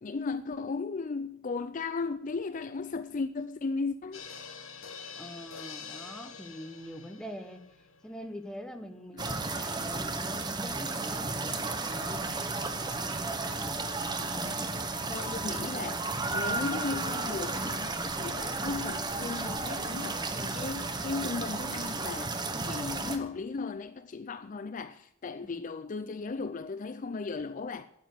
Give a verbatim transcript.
Những người cứ uống cồn cao hơn một tí người ta lại uống sập sình sập sình thì sao? Ờ, đó thì nhiều vấn đề, cho nên vì thế là mình mình tôi nghĩ là nếu như không được thì có tập trung cái cái trung tâm thức ăn là nó hợp lý hơn đấy, có triển vọng hơn đấy bạn. Tại vì đầu tư cho giáo dục là tôi thấy không bao giờ lỗ bạn.